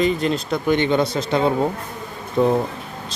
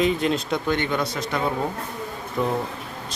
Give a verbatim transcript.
এই জিনিসটা তৈরি করার চেষ্টা করব। তো